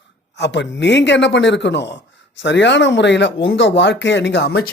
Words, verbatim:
அப்போ நீங்கள் என்ன பண்ணியிருக்கணும், சரியான முறையில் உங்கள் வாழ்க்கையை நீங்கள் அமைச்சு